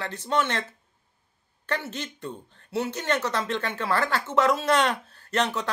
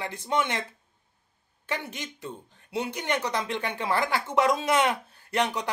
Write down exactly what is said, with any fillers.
Nadis Monet. Kan gitu. Mungkin yang kau tampilkan kemarin aku baru ngeh. Yang kau